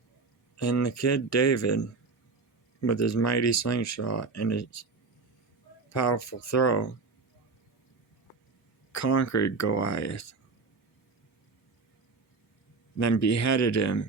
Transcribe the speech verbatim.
And the kid David, with his mighty slingshot and his powerful throw, conquered Goliath, then beheaded him